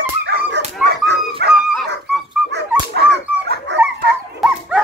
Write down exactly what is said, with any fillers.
(no speech)